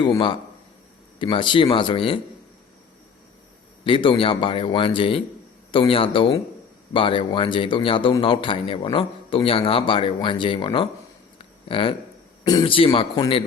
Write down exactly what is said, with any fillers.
ကိုမှဒီမှာရှေ့မှာဆိုရင်လေးသုံးညာပါတယ်oneချိန်သုံးညာသုံးပါတယ်oneချိန်သုံးညာသုံးနောက်ထိုင်နေပေါ့နော်သုံးညာငါးပါတယ်oneချိန်ပေါ့နော်အဲရှေ့မှာခုနှစ်